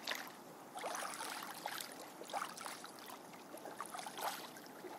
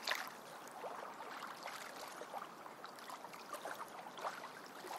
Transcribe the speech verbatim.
(no speech)